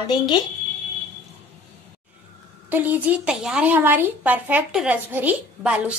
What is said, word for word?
देंगे। तो लीजिए तैयार है हमारी परफेक्ट रसभरी बालूशाही।